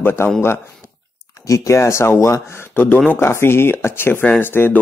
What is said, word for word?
बताऊंगा कि क्या ऐसा हुआ। तो दोनों काफी ही अच्छे फ्रेंड्स थे।